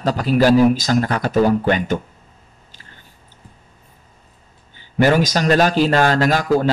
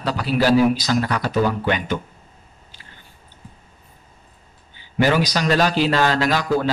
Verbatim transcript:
napakinggan yung isang nakakatawang kwento. Merong isang lalaki na nangako na